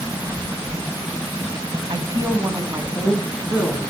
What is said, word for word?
I feel one of my old thrills